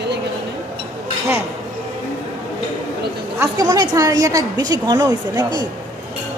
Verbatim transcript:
হ্যাঁ আজকে মনে হয় ইয়েটা বেশি ঘন হয়েছে নাকি?